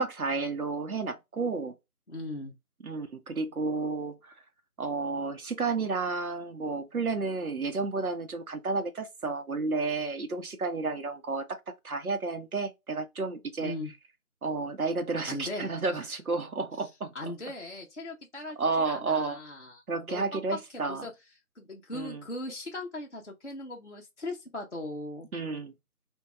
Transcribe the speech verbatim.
박 사 일로 해 놨고 음. 음 그리고 어 시간이랑 뭐 플랜은 예전보다는 좀 간단하게 짰어. 원래 이동 시간이랑 이런 거 딱딱 다 해야 되는데 내가 좀 이제 음. 어 나이가 들어서 안 돼. 귀찮아져 가지고 안 돼. 체력이 어 따라주질 어 않아. 그렇게 너무 하기로 빡빡해. 벌써 했어. 그 그 음. 그 시간까지 다 적혀 있는 거 보면 스트레스 받아. 음.